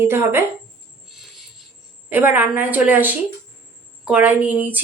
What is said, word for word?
নিতে হবে। এবার রান্নায় চলে আসি। কড়াই নিয়ে নিয়েছি,